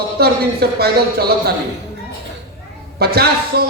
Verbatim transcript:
सत्तर दिन से पैदल चलत तानी, पचास सौ